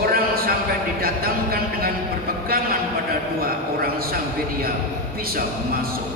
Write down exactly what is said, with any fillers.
orang sampai didatangkan dengan berpegangan pada dua orang sampai dia bisa masuk